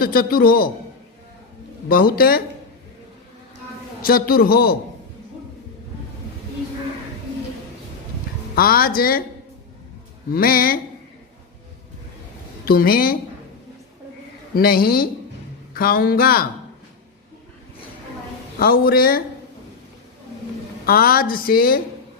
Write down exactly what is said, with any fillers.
चतुर हो, बहुत चतुर हो। आज मैं तुम्हें नहीं खाऊंगा और आज से